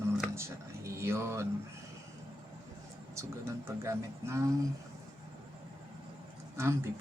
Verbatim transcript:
naman siya. Ayun. So, ganun paggamit ng amplifier.